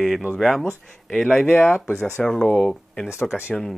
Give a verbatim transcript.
nos veamos. Eh, la idea pues de hacerlo en esta ocasión